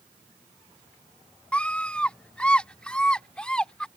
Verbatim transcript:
(no speech)